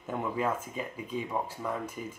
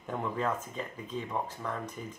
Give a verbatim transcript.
then we'll be able to get the gearbox mounted